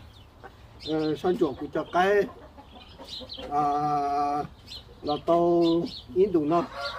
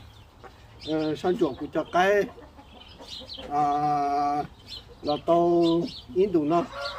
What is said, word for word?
山腳佢就街啊落到呢度啦。